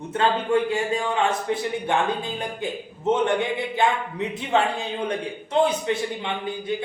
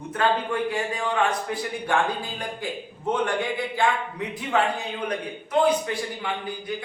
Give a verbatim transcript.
दूसरा भी कोई कह दे और आज स्पेशली गाली नहीं लग के वो लगे कि क्या मीठी वाणी है यूं लगे तो स्पेशली मान लीजिए